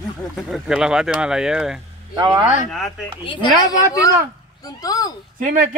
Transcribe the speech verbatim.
Que la Fátima la lleve. ¿Está bien? Mira, Fátima. Tuntún. Sí me